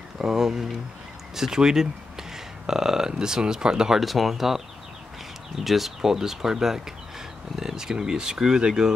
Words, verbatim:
um, situated. Uh, this one is part the hardest one on top. You just pull this part back, and then it's gonna be a screw that goes